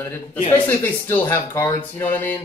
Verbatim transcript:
Especially yeah. if they still have cards, you know what I mean?